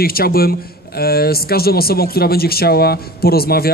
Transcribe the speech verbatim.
Chciałbym z każdą osobą, która będzie chciała porozmawiać.